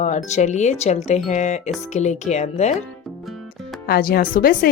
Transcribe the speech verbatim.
और चलिए चलते हैं इस किले के अंदर। आज यहाँ सुबह से